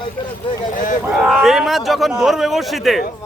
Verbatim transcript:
এই মাছ যখন ধরবে বড়শিতে